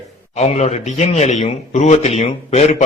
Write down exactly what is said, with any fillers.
அவங்களோட டிஎன்ஏலையும் உருவத்திலையும் வேறுபாடு